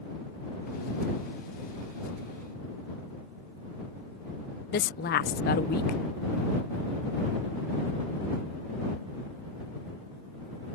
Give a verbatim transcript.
This lasts about a week.